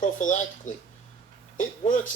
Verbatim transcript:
prophylactically. It works